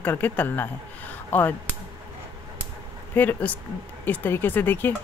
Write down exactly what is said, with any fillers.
करके तलना है। और फिर उस इस तरीके से देखिए